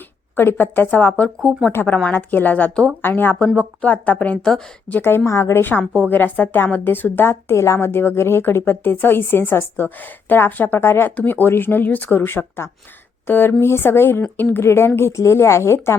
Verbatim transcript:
कढीपत्त्याचा वापर खूप मोठ्या प्रमाणात केला जातो आणि आपण बघतो आतापर्यंत जे काही महागडे शॅम्पू वगैरे असतात त्यामध्ये सुद्धा तेलामध्ये वगैरे हे कढीपत्त्याचं इसेन्स असतं। तर अशा प्रकारे तुम्ही ओरिजिनल यूज करू शकता। तर मी हे सगळे इन्ग्रेडियंट घेतलेले आहेत, त्या